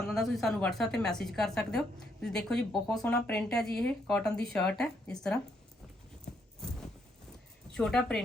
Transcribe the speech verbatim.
ਉਹਨਾਂ ਦਾ ਤੁਸੀਂ ਸਾਨੂੰ WhatsApp ਤੇ ਮੈਸੇਜ ਕਰ ਸਕਦੇ ਹੋ। ਤੁਸੀਂ ਦੇਖੋ ਜੀ ਬਹੁਤ ਸੋਹਣਾ ਪ੍ਰਿੰਟ ਹੈ ਜੀ, ਇਹ ਕਾਟਨ ਦੀ ਸ਼ਰਟ ਹੈ ਇਸ ਤਰ੍ਹਾਂ ਛੋਟਾ ਪ੍ਰਿੰਟ